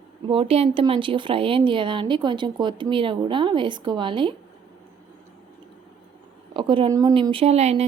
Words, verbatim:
బోటి అంతా మంచిగా ఫ్రై అయింది కదా అండి, కొంచెం కొత్తిమీర కూడా వేసుకోవాలి. ఒక రెండు మూడు నిమిషాలు అయినా